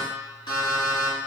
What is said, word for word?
(no speech)